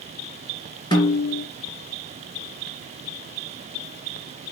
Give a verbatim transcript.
(no speech)